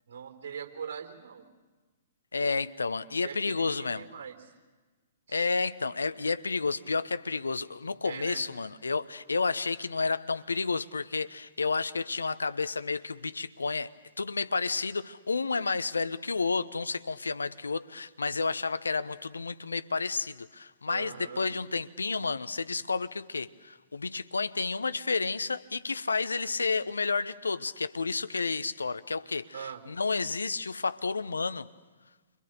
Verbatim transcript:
Não teria coragem, não. É, então, mano. E é Ia querer perigoso viver mesmo. mais. É, então, é- e é perigoso, pior que é perigoso. No começo, É. mano, eu, eu achei que não era tão perigoso, porque eu acho que eu tinha uma cabeça meio que o Bitcoin é tudo meio parecido. Um é mais velho do que o outro, um você confia mais do que o outro, mas eu achava que era muito, tudo muito meio parecido. Mas depois de Aham. um tempinho, mano, você descobre que o quê? O Bitcoin tem uma diferença e que faz ele ser o melhor de todos, que é por isso que ele estoura, que é o quê? Ah. Não existe o fator humano.